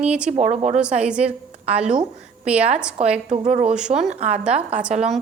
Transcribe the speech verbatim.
নিয়েছি বড় বড় সাইজের আলু, পেঁয়াজ, কয়েক টুকরো রসুন, আদা, কাঁচা লঙ্কা